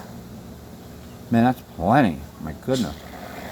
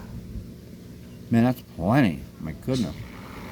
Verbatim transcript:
Man, that's plenty. My goodness.